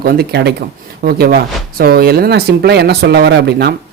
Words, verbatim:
வந்து கிடைக்கும். ஓகேவா? ஸோ இதுலேருந்து நான் சிம்பிளாக என்ன சொல்ல வரேன் அப்படின்னா,